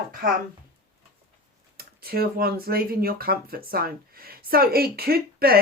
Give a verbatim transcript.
outcome. Two of Wands, leaving your comfort zone. So it could be